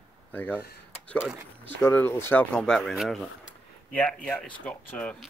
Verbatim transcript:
There you go. It's got a, it's got a little Cellcom battery in there, isn't it? Yeah, yeah. It's got uh,